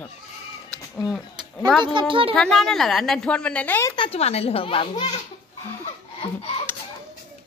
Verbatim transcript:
बाबू ठंडा नहीं लगा, नहीं ठोर में नहीं नहीं तच माने लो बाबू।